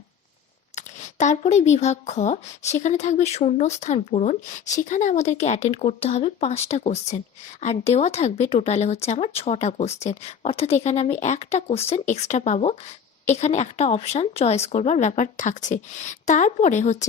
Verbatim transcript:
তারপরে বিভাগ খ, সেখানে থাকবে শূন্যস্থান পূরণ। সেখানে আমাদেরকে অ্যাটেন্ড করতে হবে পাঁচটা কোশ্চেন, আর দেওয়া থাকবে টোটালে হচ্ছে আমার ছটা কোশ্চেন, অর্থাৎ এখানে আমি একটা কোশ্চেন এক্সট্রা পাবো, এখানে একটা অপশান চয়েস করবার ব্যাপার থাকছে। তারপরে হচ্ছে